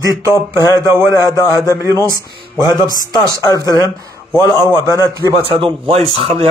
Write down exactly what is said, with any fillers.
دي توب هذا ولا هذا هذا مليون ونص وهذا ب ستاش ألف درهم. ولا اروع بنات اللي بغات هادو الله يسخر ليها.